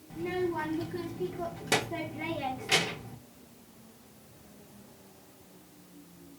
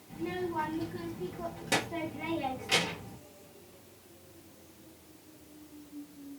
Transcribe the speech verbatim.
No one, because peacocks don't lay eggs.